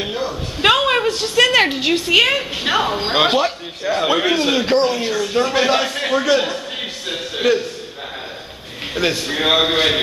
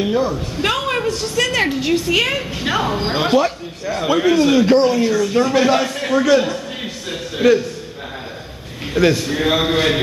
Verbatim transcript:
Yours. No, it was just in there. Did you see it? No. What? Yeah, what do you mean there's a girl in here? Is everybody nice? We're good. It is. It is.